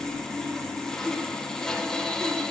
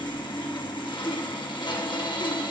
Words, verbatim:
(no speech)